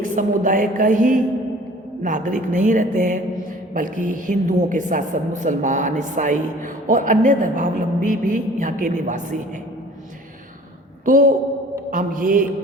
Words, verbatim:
समुदाय का ही नागरिक नहीं रहते हैं, बल्कि हिंदुओं के साथ साथ मुसलमान, ईसाई और अन्य धर्मावलंबी भी यहाँ के निवासी हैं। तो हम ये